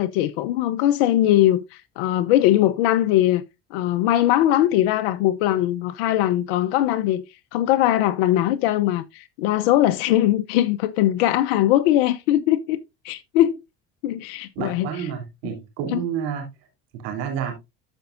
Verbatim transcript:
À, chị cũng hông có xem nhiều, ờ, ví dụ như một năm thì, ờ, may mắn lắm thì ra rạp một lần hoặc hai lần, còn có năm thì không có ra rạp lần nào hết trơn, mà đa số là xem phim tình cảm Hàn Quốc với em. May Bởi quá mà, thì cũng, a, thỉnh thoảng ra rạp.